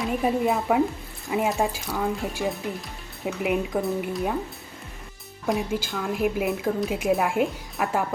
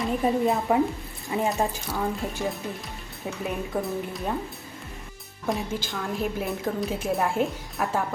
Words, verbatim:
पाणी घालूया आपण आणि आता छान ह्याची अगदी हे ब्लेंड करून घेऊया. आपण अगदी छान हे ब्लेंड करून घेतलेलं आहे. आता आपण